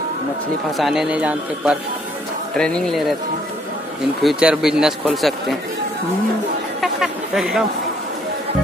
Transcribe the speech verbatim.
मछली फंसाने नहीं जानते पर ट्रेनिंग ले रहे थे। इन फ्यूचर बिजनेस खोल सकते हैं एकदम।